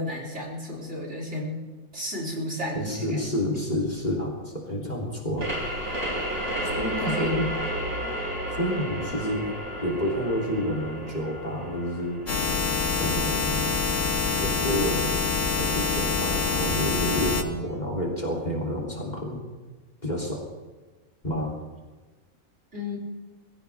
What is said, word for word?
难相处，所以我就先释出善心。是是是是啊，是哎，这样不错啊。所以所以你其实也不太会去那种酒吧或者是那种很多人会去酒吧，然后去一些夜生活，然后会交朋友那种场合比较少吗？嗯，